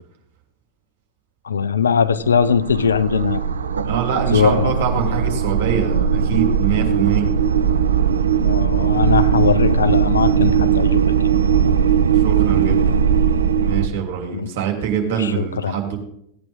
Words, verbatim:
الله يعني معها، بس لازم تجي عندنا. اه لا ان شاء الله طبعا حاجة السعودية اكيد مية في المية. انا هوريك على اماكن حتى اجيبك. شكرا جدا. ماشي يا ابراهيم، سعدت جدا بالتحدث